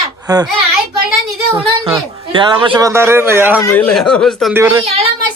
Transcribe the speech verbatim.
ಯಾಳಮಾಸ ಬಂದಾರಿ ಯಾಳಮ್ಮ ಇಲ್ಲ ಯಾಳಮಾಸ ತಂದಿವ್ರಿ